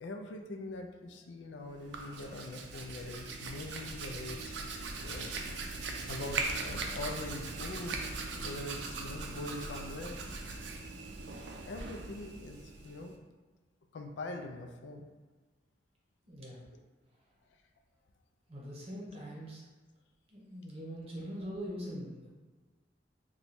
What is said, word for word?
Everything that you see nowadays is uh, whether it's movie, whether it's uh, about uh, ordering food, whether it's you know, going somewhere, everything is you know compiled in your phone. Yeah. But at the same times, even children also using